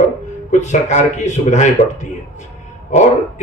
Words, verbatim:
कुछ सरकार की सुविधाएं बढ़ती हैं और